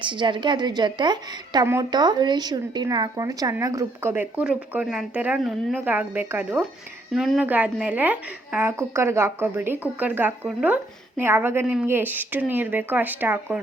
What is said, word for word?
ಜರ್ಗೆ ಅದ್ರ ಜೊತೆ ಟೊಮೊಟೊ ಶುಂಠಿನ ಹಾಕ್ಕೊಂಡು ಚೆನ್ನಾಗಿ ರುಬ್ಕೋಬೇಕು. ರುಬ್ಕೊಂಡು ನಂತರ ನುಣ್ಣಗಾಗಬೇಕು. ಅದು ನುಣ್ಣಗಾದ್ಮೇಲೆ ಕುಕ್ಕರ್ಗೆ ಹಾಕ್ಕೊಬಿಡಿ. ಕುಕ್ಕರ್ಗೆ ಹಾಕ್ಕೊಂಡು ಆವಾಗ ನಿಮಗೆ ಎಷ್ಟು ನೀರು ಬೇಕೋ ಅಷ್ಟು ಹಾಕ್ಕೊಂಡು